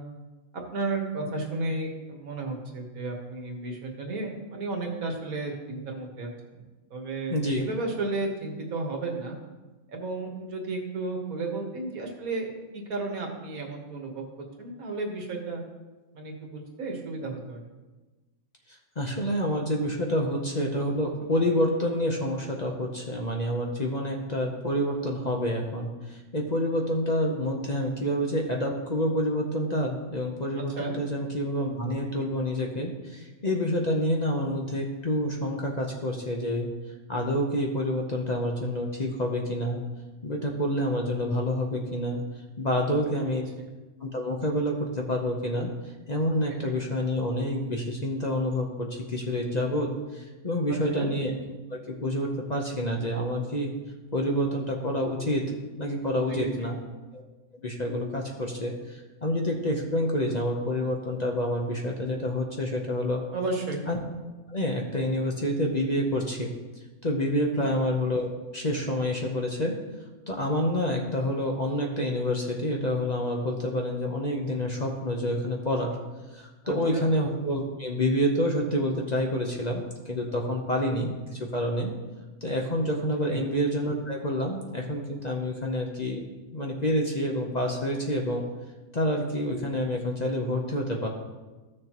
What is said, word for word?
আপনার কথা শুনেই মনে হচ্ছে যে আপনি বিষয়টা নিয়ে মানে অনেকটা আসলে চিন্তার মধ্যে আছেন। তবে জি। এভাবে আসলে চিন্তিত হবেন না। এবং যদি একটু খুলে বলতেন যে আসলে কি কারণে আপনি এমনটা অনুভব করছেন? তাহলে বিষয়টা মানে একটু বুঝতে সুবিধা হতো আরকি। আসলে আমার যে বিষয়টা হচ্ছে এটা হলো পরিবর্তন নিয়ে সমস্যাটা হচ্ছে। মানে আমার জীবনে একটা পরিবর্তন হবে এখন। এই পরিবর্তনটার মধ্যে আমি কিভাবে যে অ্যাডপ্ট করব পরিবর্তনটা এবং আচ্ছা, পরিবর্তনটা যে আমি কিভাবে মানিয়ে তুলবো নিজেকে, এই বিষয়টা নিয়ে না আমার মধ্যে একটু শঙ্কা কাজ করছে যে আদৌ কি এই পরিবর্তনটা আমার জন্য ঠিক হবে কিনা? এটা করলে আমার জন্য ভালো হবে কিনা? বা আদৌ কি বুঝতে আমি পেরেছি। কোনটা মোকাবেলা করতে পারবো কিনা? এমন হ্যাঁ, একটা হ্যাঁ। বিষয় নিয়ে অনেক বেশি চিন্তা অনুভব করছি কিছুদিন যাবৎ এবং বিষয়টা আচ্ছা, নিয়ে আরকি বুঝে উঠতে পারছি না যে আমার কি পরিবর্তনটা করা উচিত নাকি করা জি, উচিত জি। না? বিষয়গুলো কাজ করছে। আমি যদি একটু explain করি যে আমার পরিবর্তনটা বা আমার বিষয়টা যেটা হচ্ছে সেটা হলো অবশ্যই। আমি মানে একটা ইউনিভার্সিটিতে বিবিএ করছি। তো বিবিএ প্রায় হুম, আমার হলো শেষ সময় এসে পড়েছে। তো আমার না একটা হলো অন্য একটা ইউনিভার্সিটি এটা হলো আমার বলতে পারেন যে অনেক দিনের স্বপ্ন যে ওইখানে পড়ার। তো আচ্ছা, ওইখানে হলো এ বিবিএ তেও সত্যি বলতে ট্রাই করেছিলাম। কিন্তু তখন পারিনি কিছু কারণে। তো এখন যখন আবার এমবিএ এর জন্য ট্রাই করলাম, এখন কিন্তু আমি ওইখানে আরকি মানে পেরেছি এবং পাস হয়েছি এবং তারা আরকি ওইখানে আমি এখন চাইলে ভর্তি হতে পারব।